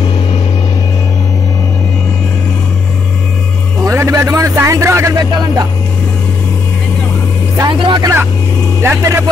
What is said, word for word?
మొదలెట్టి పెట్టమని సాయంత్రం అక్కడ పెట్టాలంట, సాయంత్రం అక్కడ లేకపోతే రేపు